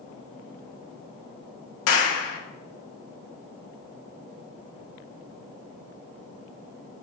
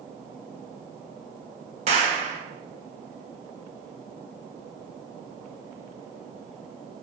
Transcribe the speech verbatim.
(no speech)